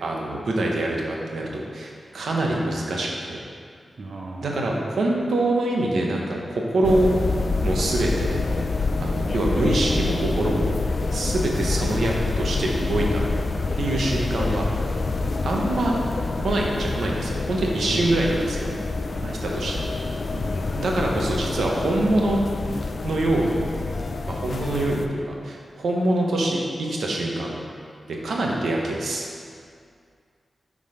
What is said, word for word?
あの、舞台でやるとかってなると、かなり難しくて。だから、本当の意味で、なんか、心もすべて、あの要は無意識も心も、すべてその役として動いたっていう瞬間は、あんま来ないっちゃ来ないんですよ。本当に一瞬ぐらいなんですよ。来たとして。だからこそ、実は本物のように、まあ、本物のようにというか、本物として生きた瞬間でかなりレアケース。